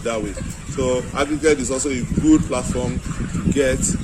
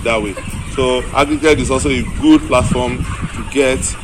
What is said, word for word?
that way. So AgriGuide is also a good platform to get